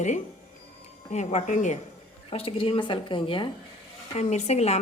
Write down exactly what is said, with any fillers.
अरे वाटून घ्या. फर्स्ट ग्रीन मसाला करून घ्या आणि मिरसांग लांब